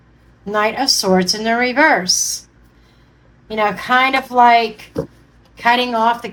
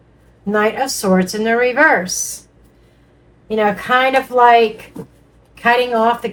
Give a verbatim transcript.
Knight of Swords in the reverse. You know, kind of like cutting off the